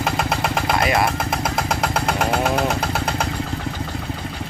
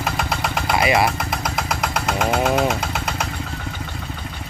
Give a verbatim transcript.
ขายเหรอโอ้